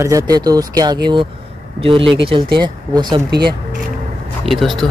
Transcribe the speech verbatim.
जाते हैं तो उसके आगे वो जो लेके चलते हैं वो सब भी है। ये दोस्तों